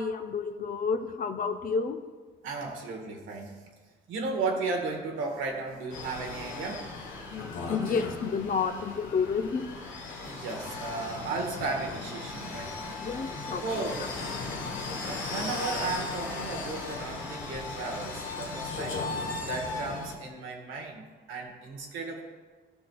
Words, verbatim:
am doing good. How about you? I'm absolutely fine. You know what we are going to talk right now? Do you have any idea? Yes, the north and the tourism. Yes, uh, I'll start initiation, right? Yes, So, okay. whenever I'm talking about the North Indian travels, the first thing that comes in my mind and instead of